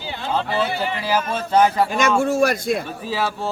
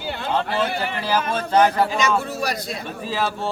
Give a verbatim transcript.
આપો, ચટણી આપો, છાશ આપો, ગુરુવાર છે, બધી આપો.